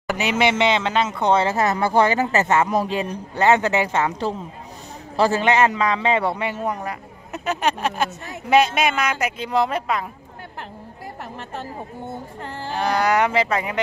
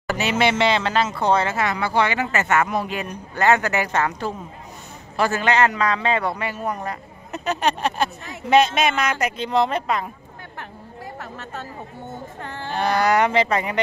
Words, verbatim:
วันนี้แม่แม่มานั่งคอยแล้วค่ะมาคอยกันตั้งแต่สามโมงเย็นและอันแสดงสามทุ่มพอถึงและอันมาแม่บอกแม่ง่วงแล้วแม่แม่มาแต่กี่โมงแม่ปังแม่ปังแม่ปังมาตอนหกโมงค่ะแม่ปังยังได้